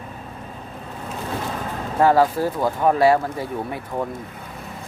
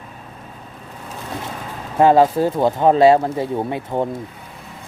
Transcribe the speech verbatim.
ถ้าเราซื้อถั่วทอดแล้วมันจะอยู่ไม่ทน